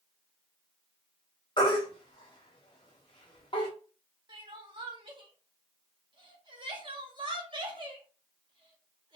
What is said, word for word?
(no speech)